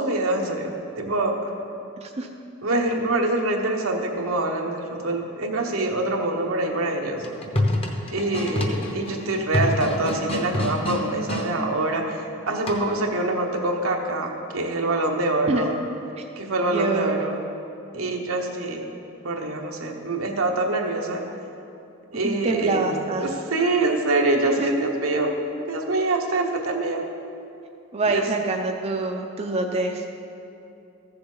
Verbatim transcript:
vida, en serio. Tipo, me, me parece muy interesante cómo hablan del fútbol. Es así, otro mundo por ahí para ellos. Y, y yo estoy re al tanto así de las nuevas promesas de ahora. Hace poco me saqué una nota con Kaká, que es el Balón de Oro, que fue el Balón de Oro. Y yo así, por Dios, no sé, estaba tan nerviosa. Y temblabas. Sí, en serio, yo así, Dios mío, Dios mío, estoy enfrente al mío. Voy sacando tu, tus dotes